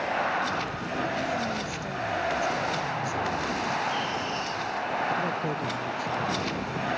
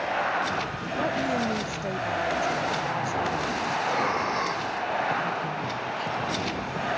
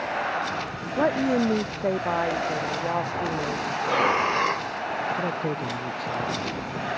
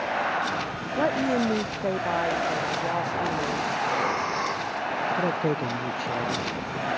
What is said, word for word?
Let me and me stay by till the last remaining. But I told him you'd side with me.